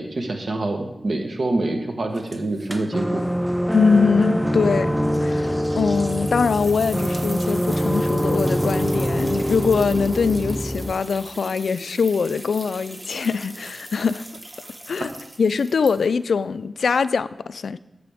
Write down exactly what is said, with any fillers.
就想想好每说每一句话之前有什么结果。嗯，对，嗯，当然我也只是一些不成熟的我的观点，如果能对你有启发的话，也是我的功劳一件，也是对我的一种嘉奖吧，算是。